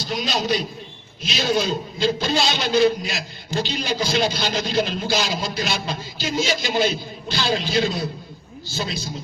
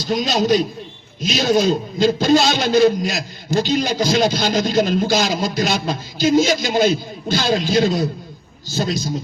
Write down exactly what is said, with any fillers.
बोल्दा हुँदै लिएर गयो मेरो परिवारलाई मेरो वकिललाई कसैलाई थाहा नदिकन लुकाएर मध्यरातमा के नियतले मलाई उठाएर लिएर गयो सबै समेत